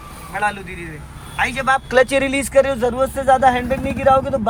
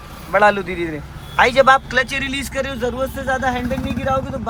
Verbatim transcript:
बढ़ा लो धीरे धीरे। भाई जब आप क्लच रिलीज कर रहे हो, जरूरत से ज्यादा हैंडल नहीं गिराओगे तो